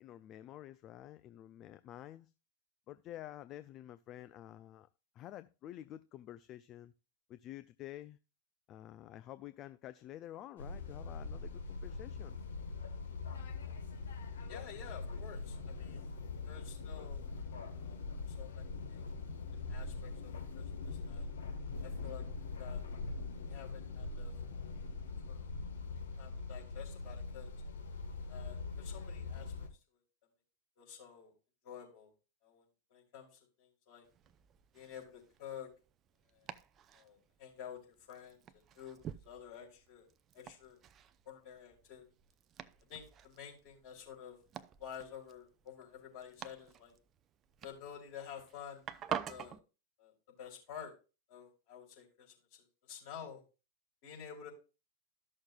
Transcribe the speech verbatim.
in our memories, right? In our ma- minds. But yeah, definitely, my friend. Uh, I had a really good conversation with you today. Uh, I hope we can catch later on, right? To have another good conversation. Yeah, yeah, of course. I mean, there's still um, so many different aspects of the business that I feel like that we haven't had the sort of time to digest about it because uh, there's so many aspects to it that make it feel so enjoyable. You know, when, when it comes to things like being able to cook and you know hang out with your friends and do these other extra extraordinary activities. I think the main thing that sort of flies over over everybody's head is like the ability to have fun. The uh, the best part of I would say Christmas is the snow, being able to